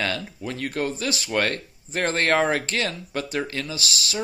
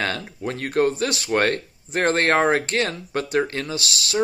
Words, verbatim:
And when you go this way, there they are again, but they're in a circle.